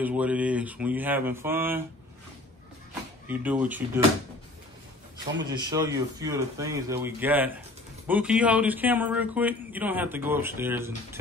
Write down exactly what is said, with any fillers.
Is what it is. When you're having fun, you do what you do. So I'm gonna just show you a few of the things that we got. Boo, can you hold this camera real quick? You don't have to go upstairs and